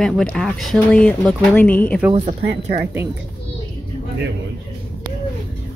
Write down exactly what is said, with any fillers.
It would actually look really neat if it was a planter, I think. Yeah, it would.